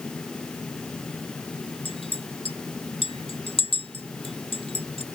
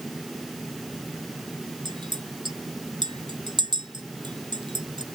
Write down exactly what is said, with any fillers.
(no speech)